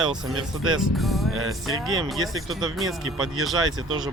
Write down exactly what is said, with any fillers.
Мерседес с Сергеем. Если кто-то в Минске, подъезжайте, тоже